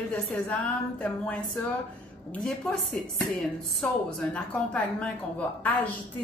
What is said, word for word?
de sésame, t'aimes moins ça. N'oubliez pas, c'est une sauce, un accompagnement qu'on va ajouter